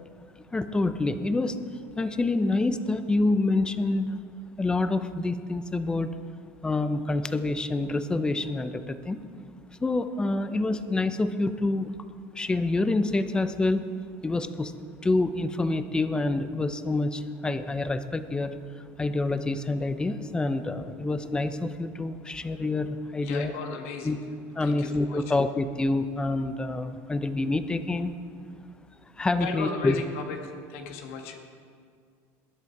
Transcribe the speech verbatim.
Yeah, totally. It was actually nice that you mentioned a lot of these things about um, conservation, reservation, and everything. So uh, it was nice of you to share your insights as well. It was pos- too informative, and it was so much. I, I respect your ideologies and ideas, and uh, it was nice of you to share your Yeah, idea. it was amazing. Thank you so Amazing to much. talk with you, and uh, until we meet again, have a Yeah, it was great day. amazing topic. Thank you so much.